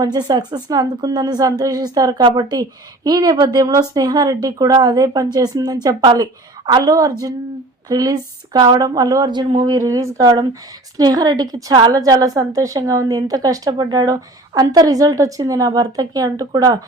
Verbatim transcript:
మంచి సక్సెస్ని అందుకుందని సంతోషిస్తారు. కాబట్టి ఈ నేపథ్యంలో స్నేహారెడ్డి కూడా అదే పనిచేసిందని చెప్పాలి. అల్లు అర్జున్ రిలీజ్ కావడం అల్లు అర్జున్ మూవీ రిలీజ్ కావడం స్నేహారెడ్డికి చాలా చాలా సంతోషంగా ఉంది. ఎంత కష్టపడ్డాడో అంత రిజల్ట్ వచ్చింది నా భర్తకి అంటూ కూడా